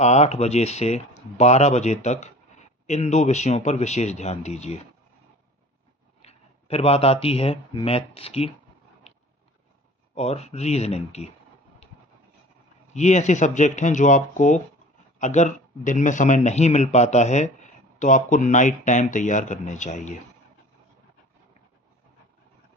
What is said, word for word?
आठ बजे से बारह बजे तक इन दो विषयों पर विशेष ध्यान दीजिए। फिर बात आती है मैथ्स की और रीजनिंग की। ये ऐसे सब्जेक्ट हैं जो आपको अगर दिन में समय नहीं मिल पाता है तो आपको नाइट टाइम तैयार करने चाहिए।